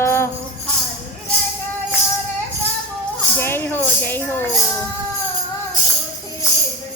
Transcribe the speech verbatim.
જય હો જય હો.